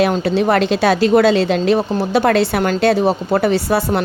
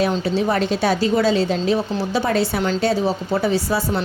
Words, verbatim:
ఉంటుంది. వాడికైతే అది కూడా లేదండి. ఒక ముద్ద పడేసామంటే అది ఒక పూట విశ్వాసం